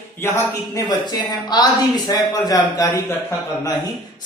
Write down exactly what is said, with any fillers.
यहाँ कितने बच्चे हैं आदि विषय पर जानकारी इकट्ठा करना ही